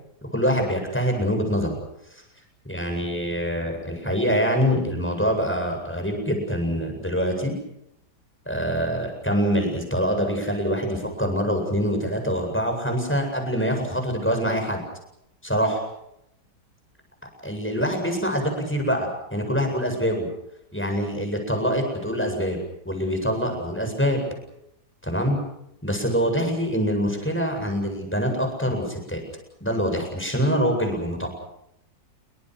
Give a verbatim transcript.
وكل واحد بيجتهد من وجهة نظره. يعني آه، الحقيقة يعني الموضوع بقى غريب جدا دلوقتي. آه، كم الطلاق ده بيخلي الواحد يفكر مرة واثنين وثلاثة وأربعة وخمسة قبل ما ياخد خطوة الجواز مع أي حد. بصراحة ال- الواحد بيسمع اسباب كتير بقى، يعني كل واحد بيقول اسبابه. يعني اللي اتطلقت بتقول اسباب، واللي بيطلق بيقول اسباب. تمام. بس اللي واضح لي ان المشكله عند البنات اكتر من الستات. ده اللي واضح لي، مش ان انا راجل ومطلق.